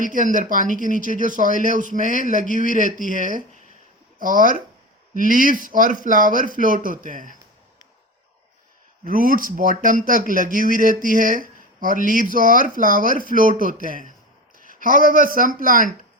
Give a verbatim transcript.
के अंदर पानी के नीचे जो सॉइल है उसमें लगी हुई रहती है और लीव्स और फ्लावर फ्लोट होते हैं। रूट्स बॉटम तक लगी हुई रहती है और लीव्स और फ्लावर फ्लोट होते हैं। However some plant